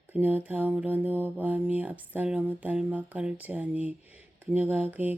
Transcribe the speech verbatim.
그녀 다음으로 르호보암이 압살롬의 딸 마아카를 취하니 그녀가 그의